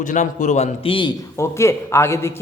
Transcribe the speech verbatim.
योजना कुर्वन्ति। ओके, आगे देखिए